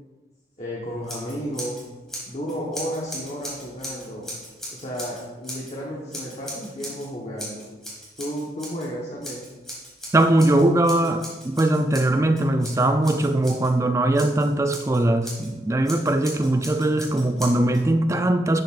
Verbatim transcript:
eh, con los amigos, duro horas y horas jugando. O sea, literalmente se me pasa el tiempo jugando. ¿Tú, tú juegas también? Samu, yo jugaba, pues anteriormente me gustaba mucho como cuando no habían tantas cosas. A mí me parece que muchas veces como cuando meten tantas